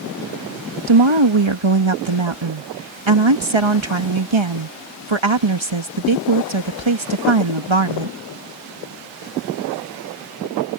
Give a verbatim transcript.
Tomorrow we are going up the mountain, and I'm set on trying again, for Abner says the big woods are the place to find the varmint.